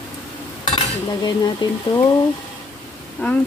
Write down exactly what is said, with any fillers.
Ilagay natin to ang